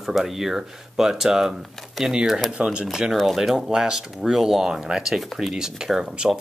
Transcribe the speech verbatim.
for about a year, but um, in-ear headphones in general, they don't last real long, and I take pretty decent care of them. So I'll